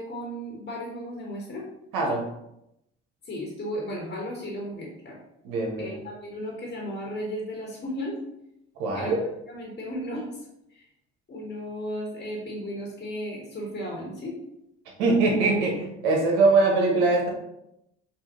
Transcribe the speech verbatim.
con varios juegos de muestra. Halo. Sí, estuve, bueno, Halo sí lo jugué, claro. Bien, Eh, bien. también uno que se llamaba Reyes de las Olas, que eran ¿Cuál? básicamente unos, unos eh, pingüinos que surfeaban, ¿sí? Eso es como la película esta.